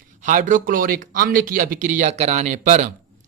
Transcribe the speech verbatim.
hydrochloric अम्ल की अभिक्रिया कराने पर